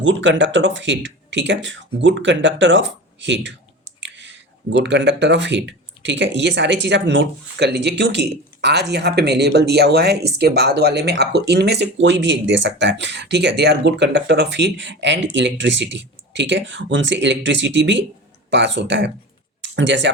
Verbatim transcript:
Good conductor of heat, ठीक है, good conductor of heat, good conductor of heat, ठीक है। ये सारे चीज़ आप नोट कर लीजिए, क्योंकि आज यहाँ पे मेलेबल दिया हुआ है, इसके बाद वाले में आपको इनमें से कोई भी एक दे सकता है, ठीक है। They are good conductor of heat and electricity, ठीक है, उनसे इलेक्ट्रिसिटी भी पास होता है। जैसे